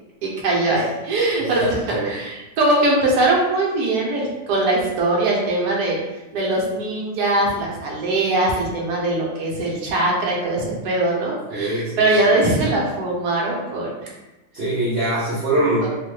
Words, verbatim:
Y callar. O sea, como que empezaron muy bien el con la historia, el tema de de los ninjas, las aldeas, el tema de lo que es el chakra y todo ese pedo, ¿no? Sí, sí, Pero ya sí. después se la fumaron con Sí, ya se fueron